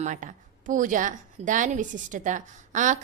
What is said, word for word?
అన్నమాట. పూజ, దాని విశిష్టత, ఆ